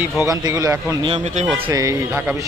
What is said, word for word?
এই ভোগান্তিগুলো এখন নিয়মিতই হচ্ছে এই ঢাকা